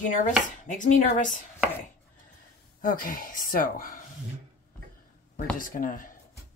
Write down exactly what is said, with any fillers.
You nervous? Makes me nervous. Okay. Okay, so we're just gonna